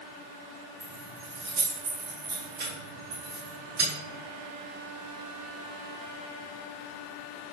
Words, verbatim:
(no speech)